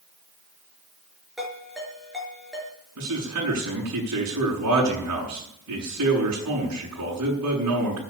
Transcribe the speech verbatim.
Missus Henderson keeps a sort of lodging house, a sailor's home, she calls it, but no one could